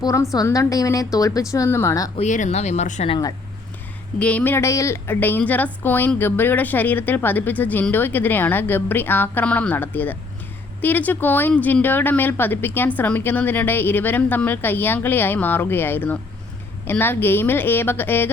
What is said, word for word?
മനഃപൂർവ്വം സ്വന്തം ടീമിനെ തോൽപ്പിച്ചുവെന്നുമാണ് ഉയരുന്ന വിമർശനങ്ങൾ. ഗെയിമിനിടയിൽ ഡേഞ്ചറസ് കോയിൻ ഗബ്രിയുടെ ശരീരത്തിൽ പതിപ്പിച്ച ജിൻഡോയ്ക്കെതിരെയാണ് ഗബ്രി ആക്രമണം നടത്തിയത്. തിരിച്ചു കോയിൻ ജിൻഡോയുടെ മേൽ പതിപ്പിക്കാൻ ശ്രമിക്കുന്നതിനിടെ ഇരുവരും തമ്മിൽ കയ്യാങ്കളിയായി മാറുകയായിരുന്നു. എന്നാൽ ഗെയിമിൽ ഏക